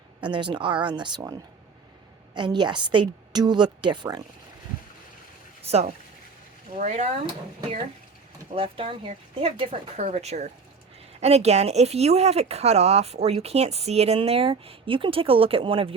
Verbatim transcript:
and there's an R on this one. And yes, they do look different. So, right arm here, left arm here, they have different curvature. And again, if you have it cut off or you can't see it in there, you can take a look at one of your